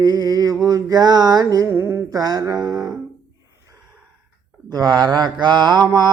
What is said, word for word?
నీవు ధ్యానింతరా ద్వారకామా